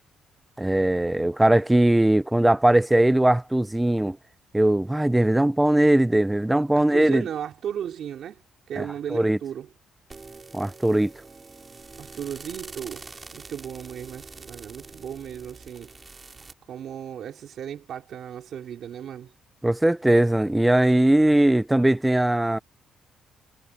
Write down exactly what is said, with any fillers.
É, o cara que, quando aparecia ele, o Arthurzinho, eu, vai, David, dá um pau nele, David, dá um pau Arthurzinho nele. não, Arturozinho, né? Que é, o nome dele é Arthurito, Arturo. o Arthurito. Arturozito. Muito bom mesmo, né? Mano, é muito bom mesmo, assim. Como essa série impacta na nossa vida, né, mano? Com certeza. E aí também tem a